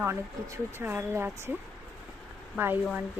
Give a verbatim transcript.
অনেক কিছু ছাড় আছে, বাই ওয়ান